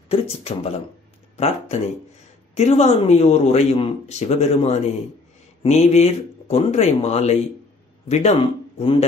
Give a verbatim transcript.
திருச்சிற்றம்பலம். பிரார்த்தனை. திருவான்மியோர் உரையும் சிவபெருமானே, நீவேர் கொன்றை மாலை விடம் உண்ட